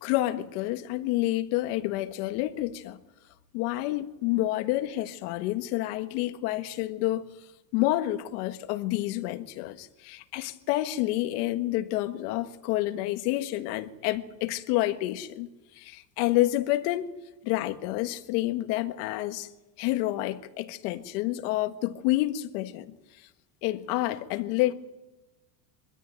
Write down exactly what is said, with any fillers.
chronicles, and later adventure literature. While modern historians rightly question the moral cost of these ventures, especially in the terms of colonization and em- exploitation. Elizabethan writers framed them as heroic extensions of the Queen's vision in art and lit-